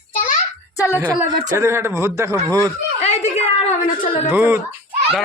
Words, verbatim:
চলো চলো চলো একটা ভূত দেখো ভূত এইদিকে আর হবে না চলো ভূত